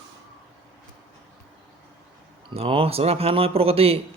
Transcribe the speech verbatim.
เนาะสำหรับฮานอยปกติ